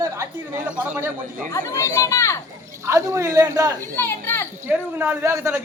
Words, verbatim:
அதுவும் இல்லை என்றால் தெருவுக்கு நாலு வேகத்தடை